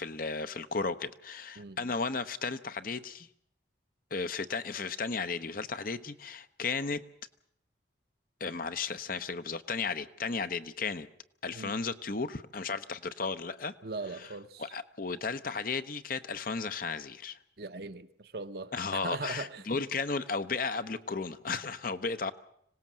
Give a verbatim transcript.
في ال- في الكوره وكده. مم. انا وانا في ثالثه اعدادي، آه، في تا- في في تانية اعدادي وثالثه اعدادي كانت، آه، معلش لا استنى افتكر بالظبط، تانية اعدادي تانية اعدادي كانت مم. انفلونزا الطيور، انا مش عارف انت حضرتها ولا لا. لا لا خالص. و- وتالتة اعدادي كانت انفلونزا الخنازير. يا عيني ما شاء الله. اه، دول كانوا الاوبئه قبل الكورونا. اوبئه